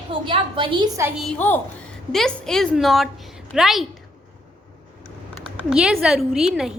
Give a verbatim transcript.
हो गया वही सही हो। दिस इज नॉट राइट, ये ज़रूरी नहीं।